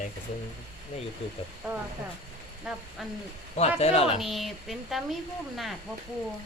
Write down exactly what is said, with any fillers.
กระทรวงใน YouTube กับต่อค่ะรับอันว่าเจ้านี่เป็นตามีภูมินาคบ่ปู